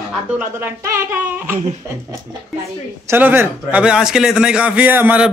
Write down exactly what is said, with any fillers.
चलो फिर अभी आज के लिए इतना ही काफी है हमारा।